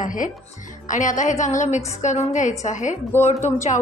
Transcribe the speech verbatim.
आहे आणि आता हे चांगलं मिक्स करून घ्यायचं आहे. गोड तुमच्या